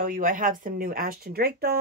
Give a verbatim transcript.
you I have some new Ashton Drake dolls.